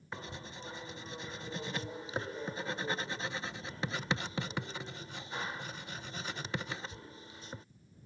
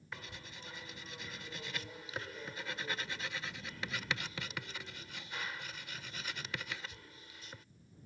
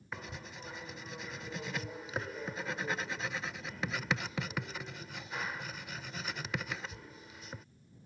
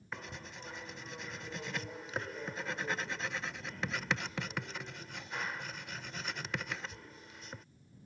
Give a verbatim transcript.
(no speech)